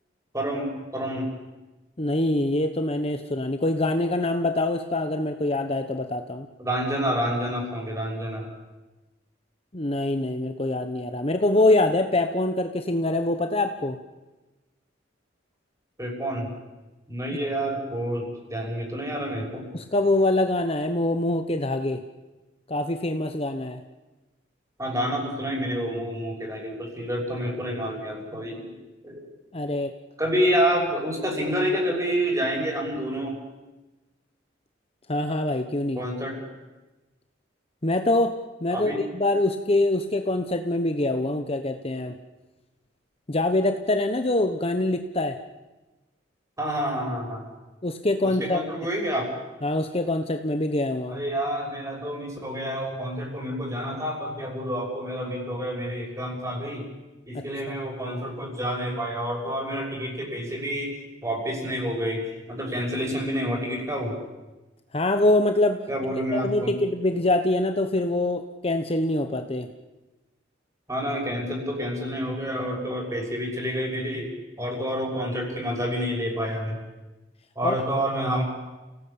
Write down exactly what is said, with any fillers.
परम परम। नहीं, ये तो मैंने सुना नहीं। कोई गाने का नाम बताओ इसका, अगर मेरे को याद आए तो बताता हूँ। रंजना रंजना सॉन्ग है, रंजना। नहीं नहीं, मेरे को याद नहीं आ रहा। मेरे को वो याद है, पेपॉन करके सिंगर है, वो पता है आपको? पेपॉन? नहीं है यार, वो ध्यान में तो नहीं आ रहा मेरे को। उसका वो वाला गाना है, मोह मोह के धागे, काफ़ी फेमस गाना है। हाँ, गाना तो सुना ही मैंने, वो मुंह मुंह के धागे, पर सिंगर तो मेरे को नहीं मालूम यार कभी। अरे कभी आप उसका सिंगर है क्या, कभी जाएंगे हम दोनों हाँ हाँ भाई, क्यों नहीं। कॉन्सर्ट। मैं तो मैं तो अभी एक बार उसके उसके कॉन्सर्ट में भी गया हुआ हूँ, क्या कहते हैं, जावेद अख्तर है ना जो गाने लिखता है, हाँ हाँ हाँ हाँ हाँ। उसके उसके कॉन्सर्ट कॉन्सर्ट में। को ही क्या आप? हाँ, उसके कॉन्सर्ट में भी गया हुआ हूँ। अरे यार, मेरा तो मिस हो गया वो कॉन्सर्ट, को मेरे को जाना था, पर क्या बोलूं आपको, मेरा मिस हो गया, मेरी एग्जाम्स आ गई। इसके लिए अच्छा। मैं वो कॉन्सर्ट को जा नहीं पाया, और तो और मेरा टिकट के पैसे भी वापस नहीं हो गए, मतलब कैंसिलेशन भी नहीं हुआ टिकट का वो। हाँ, वो मतलब क्या बोलूं मैं एक बार वो आपको। टिकट बिक जाती है ना, तो फिर वो कैंसिल नहीं हो पाते। हाँ ना, कैंसिल तो कैंसिल नहीं हो गया, और तो और पैसे भी चले गए मेरे। और तो और वो कॉन्सर्ट की मजा भी नहीं ले पाया मैं। और और तो और मैं हम